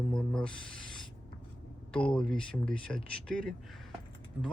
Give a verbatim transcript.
На сто вісімдесят чотири.